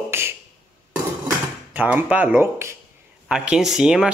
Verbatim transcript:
Tampa lock. Aqui em cima